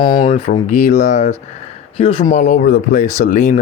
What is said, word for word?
from Gilas. He was from all over the place, Salinas.